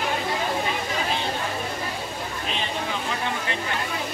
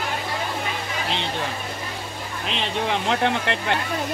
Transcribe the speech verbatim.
અહીંયા જો અહીંયા જો મોઢામાં કાઢવા